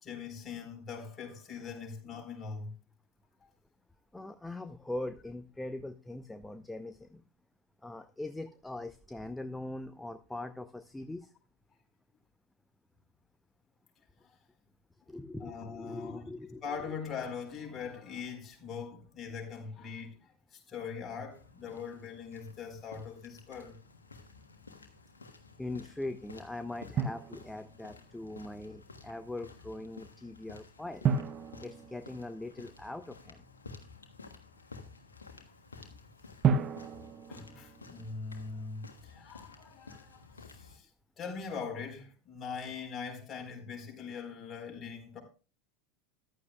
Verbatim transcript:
Jimmy Sin, the fifth season is phenomenal. Uh, I have heard incredible things about Jamison. Uh, is it a standalone or part of a series? Uh, it's part of a trilogy, but each book is a complete story arc. The world building is just out of this world. Intriguing. I might have to add that to my ever growing T B R pile. It's getting a little out of hand. Mm, tell me about it. Nine Einstein is basically a li- living